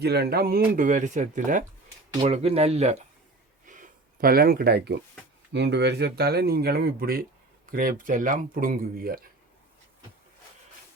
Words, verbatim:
இல்லைண்டா மூன்று வருஷத்தில் உங்களுக்கு நல்ல பலன் கிடைக்கும். மூன்று வருஷத்தால் நீங்களும் இப்படி கிரேப்ஸ் எல்லாம் பிடுங்குவீங்க.